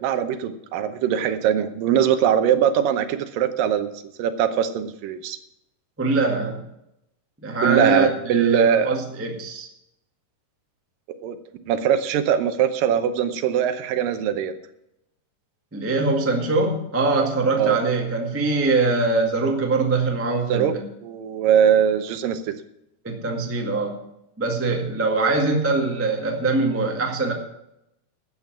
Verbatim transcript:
لا عربيته عربيته دي حاجه تانية. بمناسبه العربيات بقى، طبعا اكيد اتفرجت على السلسله بتاعت فاست اند فيوريوس كلها كلها لحد بال فاست اكس. ما اتفرجتش انت ما اتفرجتش على هوبز اند شو اللي هو اخر حاجه نازله ديت؟ الايه هوبس اند شو، اه اتفرجت اه عليه. كان في آه، ذا روك برضه داخل معاهم ذا في روك ال- وجيسون ستيتم. في التمثيل. اه بس لو عايز انت ال- الافلام الم... احسن